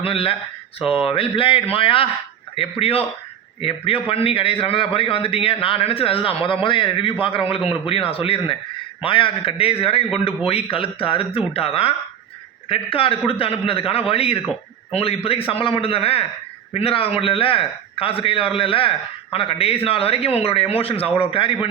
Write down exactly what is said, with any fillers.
ஒன்றும் இல்லை. So well plate மாயா, எப்படியோ எப்படியோ பண்ணி கடைசி ரெண்டரை வரைக்கும் வந்துட்டீங்க. நான் நினச்சது அதுதான், மொதல் மொதல் என் ரிவ்யூ பார்க்குறவங்களுக்கு உங்களுக்கு புரியும். நான் சொல்லியிருந்தேன் மாயாவுக்கு கடைசி வரைக்கும் கொண்டு போய் கழுத்தை அறுத்து விட்டாதான் ரெட் கார்டு கொடுத்து அனுப்புனதுக்கான வழி இருக்கும். உங்களுக்கு இப்போதைக்கு சம்பளம் மட்டும்தானே, வின்னர் ஆக முடியல, காசு கையில் வரல. ஆனால் கடைசி நாள் வரைக்கும் உங்களோட எமோஷன்ஸ் அவ்வளோ கேரி பண்ணி